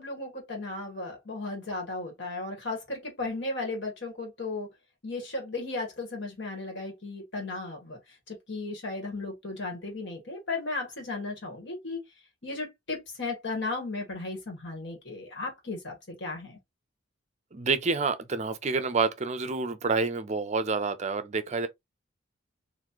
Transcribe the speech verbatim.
लोगों को तनाव बहुत ज़्यादा होता है और ख़ास करके पढ़ने वाले बच्चों को तो ये शब्द ही आजकल समझ में आने लगा है कि तनाव, जबकि शायद हम लोग तो जानते भी नहीं थे। पर मैं आपसे जानना चाहूँगी कि ये जो टिप्स हैं तनाव में पढ़ाई सँभालने के, आपके हिसाब से क्या हैं? देखिए हाँ, तनाव की अगर मैं बात करूँ ज़रूर पढ़ाई में बहुत ज़्यादा आता है और देखा जाए